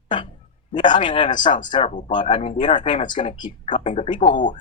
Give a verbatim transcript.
Yeah, I mean, and it sounds terrible, but I mean, the entertainment's going to keep coming. The people who